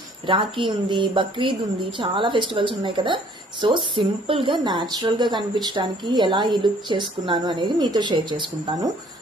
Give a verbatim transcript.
రాఖీ ఉంది, బక్రీద్ ఉంది, చాలా ఫెస్టివల్స్ ఉన్నాయి కదా. సో సింపుల్ గా న్యాచురల్ గా కనిపించడానికి ఎలా ఈ లుక్ చేసుకున్నాను అనేది మీతో షేర్ చేసుకుంటాను.